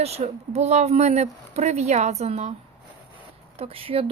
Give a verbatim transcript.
Теж була в мене прив'язана. Так що я